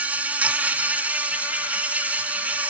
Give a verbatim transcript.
(no speech)